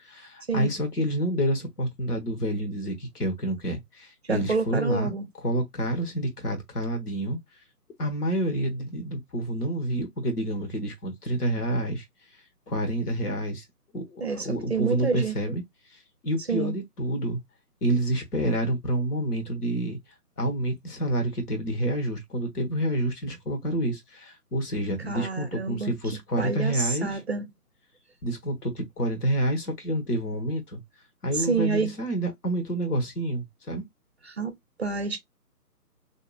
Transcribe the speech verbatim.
Aí Sim. só que eles não deram essa oportunidade do velhinho dizer que quer ou que não quer. Já Eles foram colocaram lá, logo. colocaram o sindicato caladinho. A maioria de- do povo não viu, porque digamos que desconto trinta reais, quarenta reais, o, É, só que o, o tem povo não muita gente. percebe. E o pior Sim. de tudo, eles esperaram para um momento de aumento de salário que teve de reajuste. Quando teve o reajuste, eles colocaram isso. Ou seja, descontou como se Caramba, fosse que quarenta reais, palhaçada. descontou tipo quarenta reais, só que não teve um aumento. Aí o Sim, velho aí, disse, ah, ainda aumentou um negocinho, sabe? rapaz,